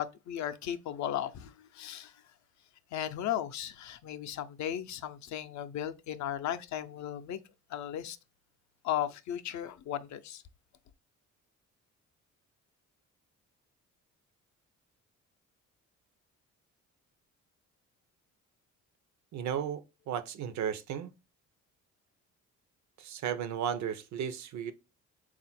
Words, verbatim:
what we are capable of. And who knows, maybe someday something uh, built in our lifetime will make a list of future wonders. You know what's interesting? The Seven Wonders list we